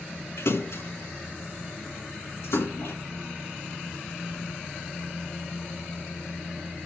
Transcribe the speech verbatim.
(no speech)